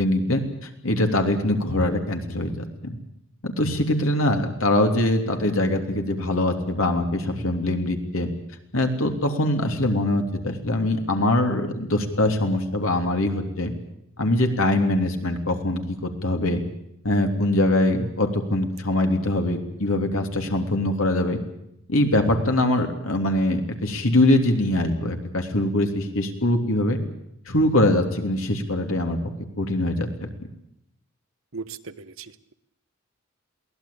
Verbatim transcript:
নিতে, এটা তাদের কিন্তু ঘোরাটা ক্যানসেল হয়ে যাচ্ছে। আ তো সেক্ষেত্রে না তারাও যে তাদের জায়গা থেকে যে ভালো আছে বা আমাকে সবসময় ব্লেম দিচ্ছে, হ্যাঁ? তো তখন আসলে মনে হচ্ছে যে আসলে আমি আমার দোষটা সমস্যা বা আমারই হচ্ছে। আমি যে টাইম ম্যানেজমেন্ট কখন কি করতে হবে, হ্যাঁ? কোন জায়গায় কতক্ষণ সময় দিতে হবে, কিভাবে কাজটা সম্পন্ন করা যাবে। এই ব্যাপারটা না আমার আ মানে একটা শিডিউলে যে নিয়ে আসবো, একটা কাজ শুরু করেছি শেষ করব কিভাবে? শুরু করা যাচ্ছে কিন্তু শেষ করাটাই আমার পক্ষে কঠিন হয়ে যাচ্ছে আরকি। বুঝতে পেরেছি।